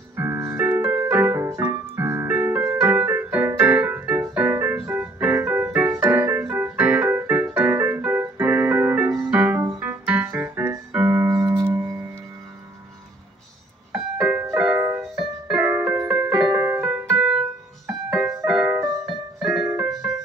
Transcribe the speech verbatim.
(no speech)